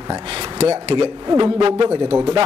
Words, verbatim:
Đấy. Thế ạ, thực hiện đúng bốn bước này cho tôi, tôi đảm